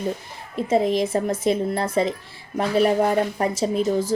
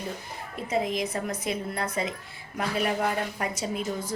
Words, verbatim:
ఇతర ఏ సమస్యలు ఉన్నా సరే మంగళవారం పంచమి రోజు